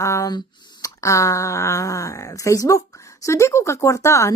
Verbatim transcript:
um, uh, Facebook. So, di ko kakwartaan